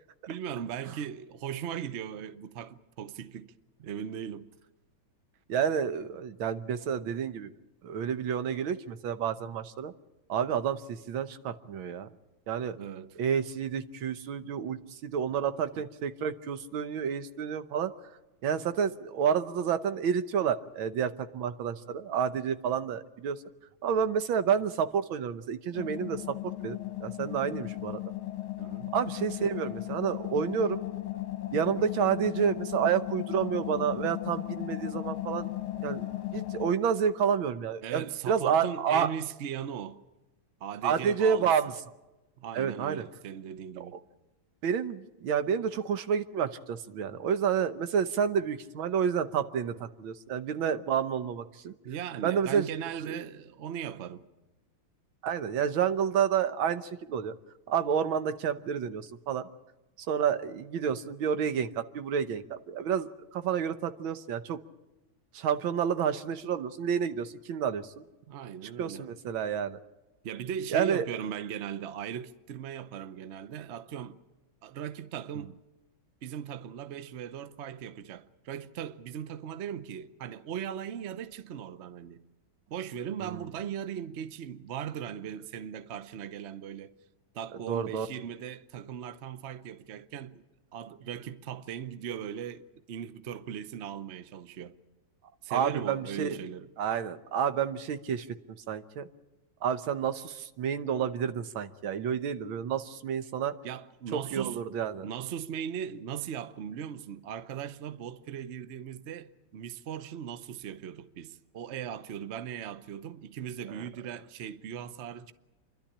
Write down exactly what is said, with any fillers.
Bilmiyorum, belki hoşuma gidiyor bu tak- toksiklik. Emin değilim. Yani yani mesela dediğin gibi öyle bir Lyon'a geliyor ki mesela bazen maçlara abi adam C C'den çıkartmıyor ya. Yani Evet. E'siydi, Q'suydu, ultisiydi onlar atarken tekrar Q'su dönüyor, E'si dönüyor falan. Yani zaten o arada da zaten eritiyorlar e, diğer takım arkadaşları. A D C falan da biliyorsun. Ama ben mesela ben de support oynuyorum mesela. İkinci main'im de support benim. Yani seninle aynıymış bu arada. Hı hı. Abi şey sevmiyorum mesela. Hani oynuyorum. Yanımdaki A D C mesela ayak uyduramıyor bana veya tam bilmediği zaman falan yani hiç oyundan zevk alamıyorum yani. Ya Evet, biraz A, support'un en A, riskli yanı o. A D C'ye A D C'ye bağlısın. bağlısın. Evet, Aynen öyle, aynen. senin dediğin gibi. O- Benim ya benim de çok hoşuma gitmiyor açıkçası bu yani. O yüzden hani mesela sen de büyük ihtimalle o yüzden top lane'de takılıyorsun. Yani birine bağımlı olmamak için. Ben de Yani mesela ben ş- ş- genelde onu yaparım. aynen ya jungle'da da aynı şekilde oluyor. Abi ormanda kempleri dönüyorsun falan. Sonra gidiyorsun bir oraya gank at, bir buraya gank at. Ya biraz kafana göre takılıyorsun yani çok şampiyonlarla da haşır neşir olmuyorsun. Lane'e gidiyorsun, kill alıyorsun. Aynen öyle. Çıkıyorsun mesela yani. Ya bir de şey Yani yapıyorum ben genelde. Ayrık ittirme yaparım genelde. Atıyorum, rakip takım bizim takımla beş ve dört fight yapacak. Rakip ta- bizim takıma derim ki hani oyalayın ya da çıkın oradan hani. Boş verin, ben hmm, buradan yarayım geçeyim. Vardır hani benim, senin de karşına gelen böyle dakika doğru doğru. on beş yirmide takımlar tam fight yapacakken ad- rakip top lane gidiyor böyle inhibitor kulesini almaya çalışıyor. Severim Abi ben o bir öyle şey şeyleri. aynen. Abi ben bir şey keşfettim sanki. Abi sen Nasus main de olabilirdin sanki ya. Illaoi değil de böyle Nasus main sana Ya çok iyi Nasus olurdu yani. Nasus main'i nasıl yaptım biliyor musun? Arkadaşla bot pire girdiğimizde Miss Fortune Nasus yapıyorduk biz. O E atıyordu, ben E atıyordum. İkimiz de büyü dire şey büyü hasarı çıktı.